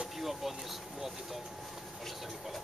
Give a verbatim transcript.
piło, bo on jest młody, to może sobie polać.